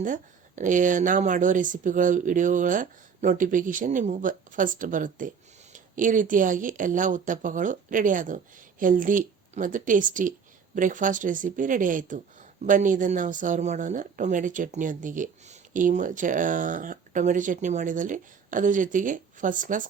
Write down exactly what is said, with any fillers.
ನಾ ಮಾಡೋ ರೆಸಿಪಿಗಳ ವಿಡಿಯೋಗಳ ನೋಟಿಫಿಕೇಷನ್ ನಿಮಗೆ ಬ ಫಸ್ಟ್ ಬರುತ್ತೆ. ಈ ರೀತಿಯಾಗಿ ಎಲ್ಲ ಉತ್ತಪ್ಪಗಳು ರೆಡಿ ಆದವು. ಹೆಲ್ದಿ ಮತ್ತು ಟೇಸ್ಟಿ ಬ್ರೇಕ್ಫಾಸ್ಟ್ ರೆಸಿಪಿ ರೆಡಿ ಆಯಿತು. ಬನ್ನಿ ಇದನ್ನು ನಾವು ಸರ್ವ್ ಮಾಡೋಣ ಟೊಮೆಟೊ ಚಟ್ನಿಯೊಂದಿಗೆ. ಈ ಮ ಚ ಟೊಮೆಟೊ ಚಟ್ನಿ ಮಾಡಿದಲ್ಲಿ ಅದ್ರ ಜೊತೆಗೆ ಫಸ್ಟ್ ಕ್ಲಾಸ್